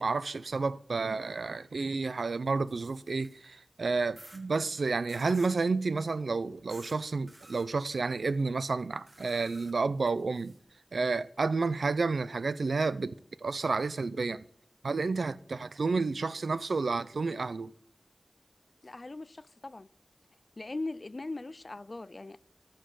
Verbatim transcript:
معرفش بسبب آه، ايه، مر بظروف ايه. آه، بس يعني هل مثلا انت مثلا لو لو شخص لو شخص يعني ابن مثلا آه، لأب او ام، آه، ادمن حاجة من الحاجات اللي هي بت- بتأثر عليه سلبيا، هل انت هت- هتلومي الشخص نفسه ولا هتلومي اهله؟ لا، هلوم الشخص طبعا، لان الادمان ملوش اعذار يعني.